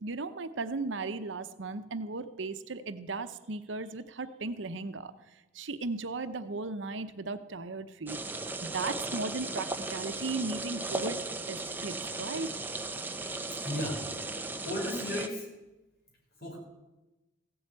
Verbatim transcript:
You know, my cousin married last month and wore pastel Adidas sneakers with her pink lehenga. She enjoyed the whole night without tired feet. That's modern practicality meeting old aesthetics, right? Yeah. Older aesthetics foc-